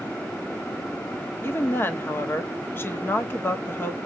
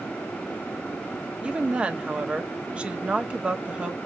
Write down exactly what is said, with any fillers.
Even then, however, she did not give up the hope